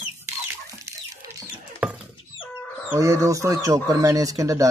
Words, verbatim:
और ये दोस्तों चोकर मैंने इसके अंदर डाल